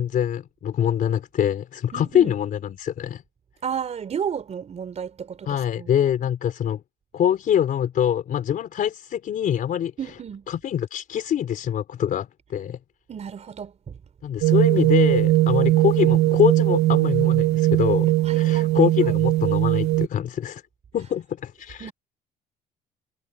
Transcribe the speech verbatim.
全然僕問題なくて、そのカフェインの問題なんですよね。ああ、量の問題ってことですはい。か？で、なんかその、コーヒーを飲むと、ま、自分の体質的にあまりうんうん。カフェインが効きすぎてしまうことがあって、なるほど。なんでそういう意味で、あまりコーヒーも紅茶もあんまり飲まないんですけど、はいはいはコーヒーなんかいはい。もっと飲まないっていう感じです。